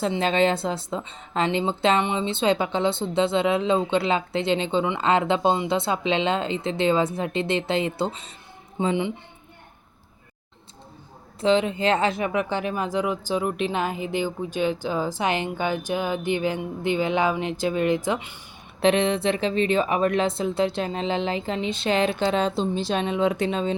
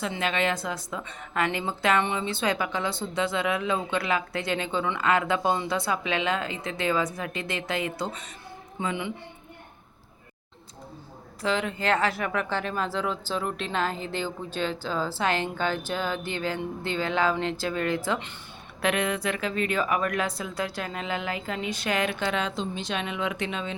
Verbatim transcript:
संध्याकाळी असं असतं आणि मग त्यामुळे मी स्वयंपाकालासुद्धा जरा लवकर लागते, जेणेकरून अर्धा पाऊण तास आपल्याला इथे देवांसाठी देता येतो म्हणून. तर हे अशा प्रकारे माझं रोजचं रुटीन आहे देवपूजेचं, सायंकाळच्या दिव्या दिव्या लावण्याच्या वेळेचं. तर जर का व्हिडिओ आवडला असेल तर चॅनलला लाईक आणि शेअर करा. तुम्ही चॅनलवरती नवीन